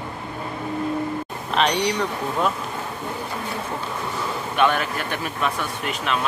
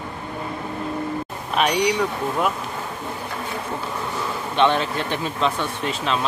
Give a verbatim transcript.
Aí, meu povo, ó. Galera que já terminou de passar os feixes na